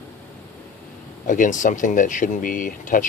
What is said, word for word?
against something that shouldn't be touched.